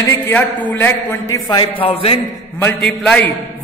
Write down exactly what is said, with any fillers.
मैंने किया to lakh twenty five thousand multiply